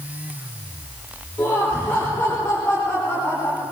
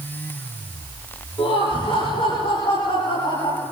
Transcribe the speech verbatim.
(no speech)